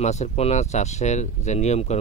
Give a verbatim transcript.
মাছের পোনা চাষের যে নিয়মকানুন